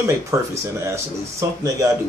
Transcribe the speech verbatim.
make perfect center actually. Something they gotta do